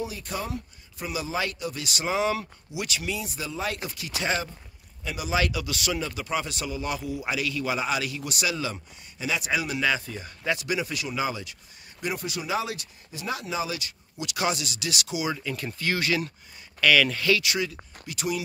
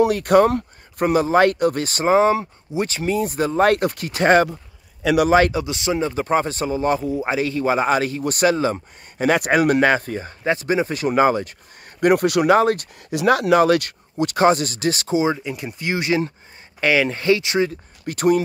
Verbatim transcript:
only come from the light of Islam, which means the light of Kitab and the light of the Sunnah of the Prophet sallallahu alaihi wa alihi wasallam. And that's ilm al-nafi'ah. That's beneficial knowledge. Beneficial knowledge is not knowledge which causes discord and confusion and hatred between